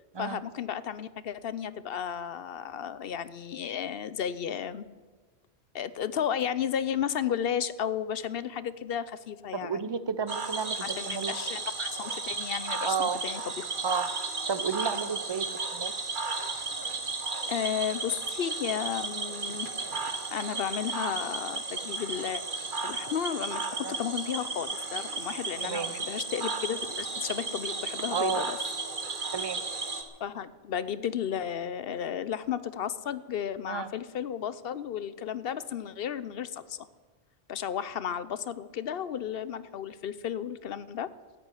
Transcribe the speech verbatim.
آه. فممكن بقى تعملي حاجة تانية تبقى يعني آه، زي آه، طو- يعني زي مثلا جلاش او بشاميل، حاجة كده خفيفة طب قولي يعني، لي كده، ممكن اعمل عشان ما البشاميل؟ يبقاش صنف تاني، يعني ما يبقاش صنف اه. تاني طبيخ. اه. طب قولي لي اعمله ازاي البشاميل؟ أه بصي هي آم، انا بعملها، بجيب ال- اللحمة مش بحط اه. طماطم فيها خالص، ده رقم واحد، لان انا ما تمام. بحبهاش تقلب كده تبقى شبه طبيخ، بحبها بيضة اه. بس. تمام. فبجيب ال- اللحمة بتتعصج مع اه. فلفل وبصل والكلام ده، بس من غير من غير صلصة. بشوحها مع البصل وكده والملح والفلفل والكلام ده.